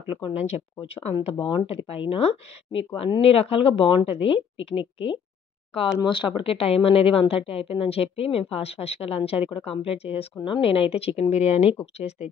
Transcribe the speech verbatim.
కొండ అని చెప్పుకోవచ్చు. అంత బాగుంటుంది పైన, మీకు అన్ని రకాలుగా బాగుంటుంది పిక్నిక్కి. ఆల్మోస్ట్ అప్పటికే టైం అనేది వన్ థర్టీ అయిపోయిందని చెప్పి మేము ఫాస్ట్ ఫాస్ట్గా లంచ్ అది కూడా కంప్లీట్ చేసేసుకున్నాం. నేనైతే చికెన్ బిర్యానీ కుక్ చేసి తెచ్చి